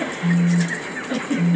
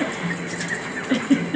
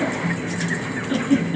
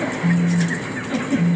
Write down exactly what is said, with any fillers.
(no speech)